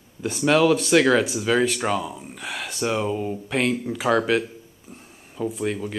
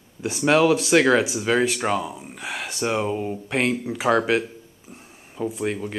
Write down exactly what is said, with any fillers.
The smell of cigarettes is very strong, so paint and carpet, hopefully we'll get